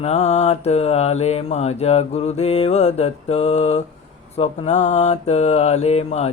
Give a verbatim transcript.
स्वप्नात आले माझ्या गुरुदेव दत्त, स्वप्नात आले माझ्या